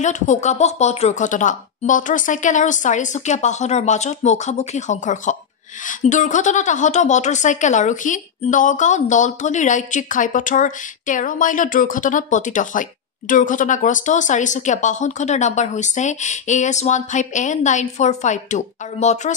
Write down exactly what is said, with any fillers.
শোকাবহ পথ দুৰ্ঘটনা মটৰচাইকেল আৰু চাৰিচকীয়া বাহনৰ মাজত মুখামুখি সংঘৰ্ষ দুৰ্ঘটনাত আহত মটৰচাইকেল আৰোহী নগাঁও নলতলি ৰাজ্যিক ঘাইপথৰ তেৰ মাইলত দুৰ্ঘটনাত পতিত হয় দুৰ্ঘটনাগ্ৰস্ত চাৰিচকীয়া বাহনখনৰ নম্বৰ হৈছে এ এছ ওৱান ফাইভ এ নাইন ফ'ৰ ফাইভ টু আৰু মটৰ